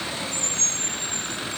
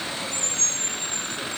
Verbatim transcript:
(no speech)